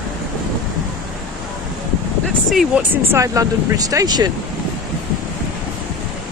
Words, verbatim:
Let's see what's inside London Bridge Station.